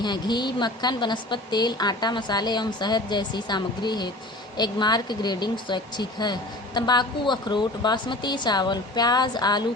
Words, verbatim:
घी, मक्खन, वनस्पति तेल, आटा, मसाले एवं शहद जैसी सामग्री है। एक मार्क ग्रेडिंग स्वैच्छिक है। तंबाकू, अखरोट, बासमती चावल, प्याज, आलू